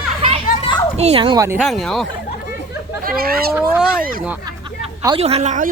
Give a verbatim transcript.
นี่ยังวันนี้ทางเหนียวโอ้ยเนาะเอาอยู่หันหลังเอา